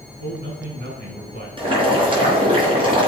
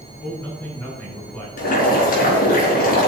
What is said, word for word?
Oh, nothing, nothing. We're black.